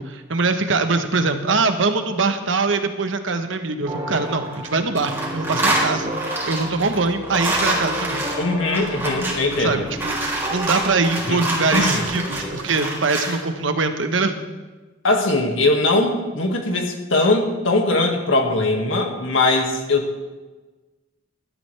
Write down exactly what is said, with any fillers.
A mulher fica, por exemplo, ah, vamos no bar tal e depois na casa da minha amiga. Eu fico, cara, não, a gente vai no bar, eu vou passar em casa, eu vou tomar um banho, aí a gente vai na casa da minha amiga. Uhum, uhum. Sabe, tipo, não dá pra ir em dois lugares seguidos, porque parece que meu corpo não aguenta, entendeu? Assim, eu não, nunca tive esse tão, tão grande problema, mas eu